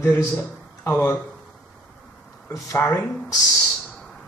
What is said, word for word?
There is our pharynx,